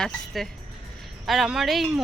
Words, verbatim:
আসতে। আর আমার এই